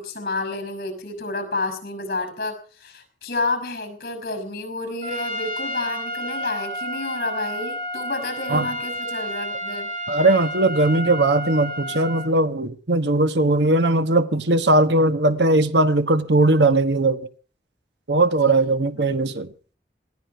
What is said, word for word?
सामान लेने गई थी, थोड़ा पास में बाजार तक। क्या भयंकर गर्मी हो रही है, बिल्कुल बाहर निकलने लायक ही नहीं हो रहा भाई। तू बता तेरे हाँ। वहां कैसे चल रहा है वेदर। अरे मतलब गर्मी के बात ही मत पूछ यार, मतलब इतना जोरों से हो रही है ना, मतलब पिछले साल के बाद लगता है इस बार रिकॉर्ड तोड़ ही डालेगी गर्मी। बहुत हो रहा है गर्मी पहले से।